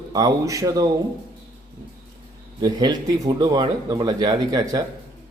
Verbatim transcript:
ഔഷധവും ഒരു ഹെൽത്തി ഫുഡുമാണ് നമ്മളെ ജാതിക്ക അച്ചാർ.